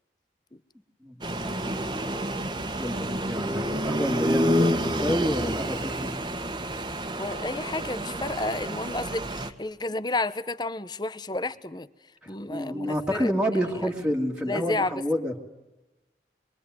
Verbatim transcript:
اي حاجه مش فارقه، المهم قصدي الجنزبيل على فكره طعمه مش وحش، هو ريحته م- م- اعتقد ان هو منفره بيدخل يعني في ال- في القهوه لاذعه بس. المحوجه.